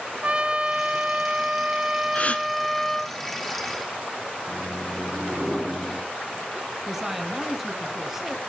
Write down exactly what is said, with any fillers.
Design one two four six.